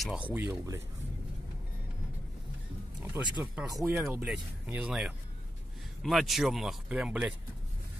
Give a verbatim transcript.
Охуел, блядь. Ну, то есть кто-то прохуярил, блядь, не знаю. На чем, нахуй, прям, блядь.